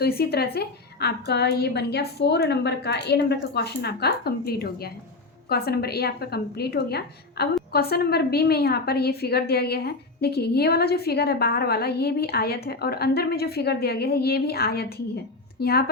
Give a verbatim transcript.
तो इसी तरह से आपका ये बन गया फोर नंबर का, ए नंबर का क्वेश्चन आपका कंप्लीट हो गया है। क्वेश्चन नंबर ए आपका कंप्लीट हो गया। अब क्वेश्चन नंबर बी में यहाँ पर ये फिगर दिया गया है। देखिए ये वाला जो फिगर है बाहर वाला, ये भी आयत है और अंदर में जो फिगर दिया गया है ये भी आयत ही है। यहाँ पर